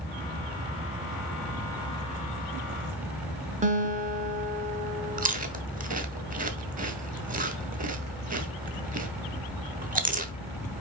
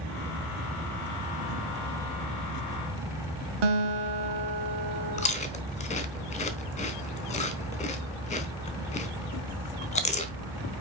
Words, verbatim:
(no speech)